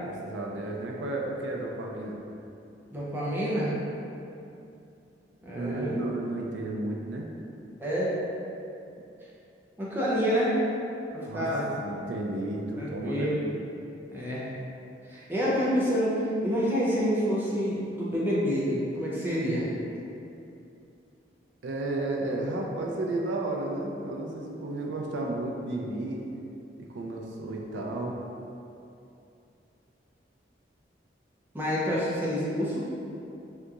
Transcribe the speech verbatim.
Qual é, o que é dopamina? Dopamina? Eu não, É, não, não entendo muito, né? é uma caninha, né? Pra Ah, ficar sim, entendi. Tu toma, né? tranquilo. É. É, eu tava pensando, imagina se a gente fosse do B B B, como é que seria? É, rapaz, seria da hora, né? Eu não sei se o povo ia gostar muito de mim, de como eu sou e tal. Mas tu acha que seria expulso?